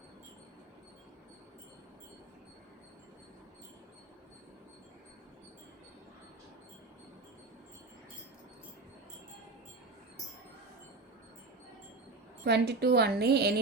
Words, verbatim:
Twenty two అండి. Any